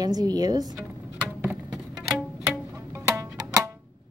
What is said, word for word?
hands you use.